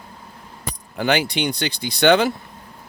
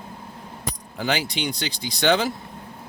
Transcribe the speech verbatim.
a nineteen sixty-seven.